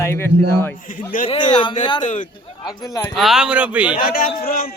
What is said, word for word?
লাইভে আসলে যাওয়াই নতুন নতুন আব্দুল্লাহ আ মুরব্বি